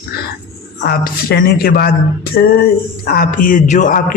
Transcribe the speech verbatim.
आप स्कैनिंग के बाद आप ये जो आपके